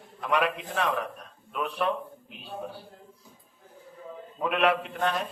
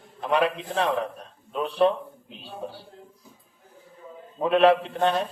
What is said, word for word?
हमारा कितना हो रहा था दो सौ बीस परसेंट। मूल्य लाभ कितना है?